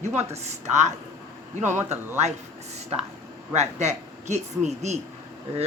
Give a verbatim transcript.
You want the style. You don't want the lifestyle, right? That gets me the